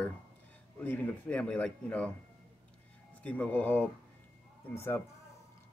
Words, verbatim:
leaving the family, like, you know, let's give him a little hope, himself.